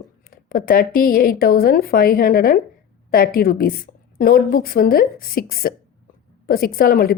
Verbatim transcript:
இப்போ thirty eight thousand five hundred and thirty rupees. Note books வந்து six. இப்போ சிக்ஸால் multi